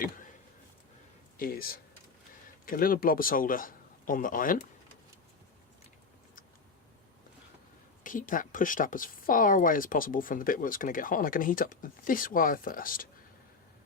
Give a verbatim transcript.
is get a little blob of solder on the iron, keep that pushed up as far away as possible from the bit where it's going to get hot, and I'm going to heat up this wire first.